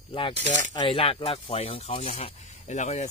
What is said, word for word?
รากเชื้อไอ้รากรากฝอยของเขานะฮะเราก็จะ